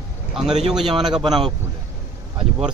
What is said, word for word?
अंग्रेजों के ज़माने का बना हुआ पुल है। आज वर्ष